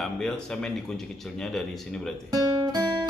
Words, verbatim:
Ambil, saya main di kunci kecilnya dari sini berarti.